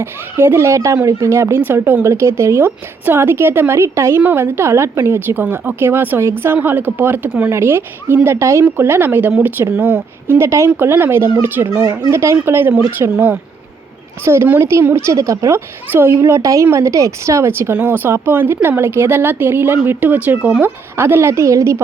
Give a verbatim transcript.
எது லேட்டாக முடிப்பீங்க அப்படின்னு சொல்லிட்டு உங்களுக்கே தெரியும். ஸோ அதுக்கேற்ற மாதிரி டைமை வந்துட்டு அலாட் பண்ணி வச்சுக்கோங்க, ஓகேவா? ஸோ எக்ஸாம் ஹாலுக்கு போகிறதுக்கு முன்னாடியே இந்த டைமுக்குள்ளே நம்ம இதை முடிச்சிடணும், இந்த டைமுக்குள்ளே நம்ம இதை முடிச்சிடணும், இந்த டைமுக்குள்ளே இதை முடிச்சிடணும். ஸோ இது முழுத்தையும் முடித்ததுக்கப்புறம் ஸோ இவ்வளோ டைம் வந்துட்டு எக்ஸ்ட்ரா வச்சுக்கணும். ஸோ அப்போ வந்துட்டு நம்மளுக்கு எதெல்லாம் தெரியலன்னு விட்டு வச்சுருக்கோமோ அதெல்லாத்தையும் எழுதி